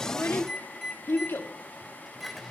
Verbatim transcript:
Ready? Here we go.